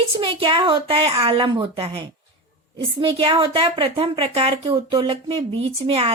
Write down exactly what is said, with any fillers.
बीच में क्या होता है, आलम होता है। इसमें क्या होता है, प्रथम प्रकार के उत्तोलक में बीच में